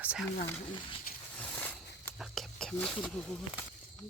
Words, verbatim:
แซงหลังเราเก็บแคมป์คุณดู